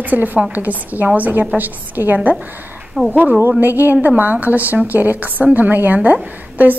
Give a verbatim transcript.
telefon qilgisi kelgan, o'zi gaplashgisi kelganda g'urur, nega endi men qilishim kerak qilsin demaganda, to есть